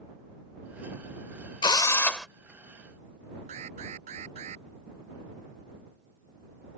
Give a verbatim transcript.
(no speech)